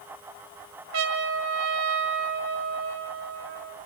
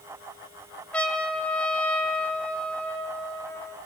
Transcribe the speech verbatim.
(no speech)